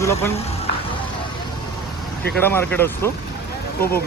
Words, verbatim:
तुला पण खेकडा मार्केट असतो तो बघू.